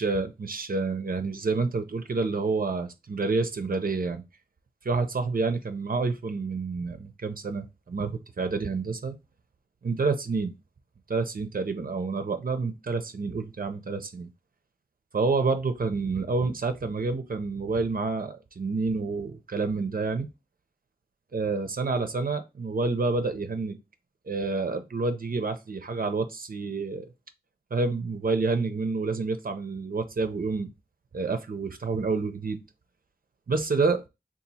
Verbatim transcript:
مش يعني مش زي ما انت بتقول كده، اللي هو استمرارية استمرارية يعني. في واحد صاحبي يعني كان معاه ايفون من من كام سنة لما أنا كنت في اعدادي هندسة، من ثلاث سنين، من ثلاث سنين تقريبا او من اربع، لا من ثلاث سنين، قلت يا عم ثلاث سنين. فهو برضو كان من اول ساعات لما جابه كان موبايل معاه تنين وكلام من ده يعني. آه، سنة على سنة الموبايل بقى بدأ يهنج. آه، الواد يجي يبعت لي حاجة على الواتس ي- فاهم، الموبايل يهنج منه ولازم يطلع من الواتساب ويقوم آه، قافله ويفتحه من أول وجديد. بس ده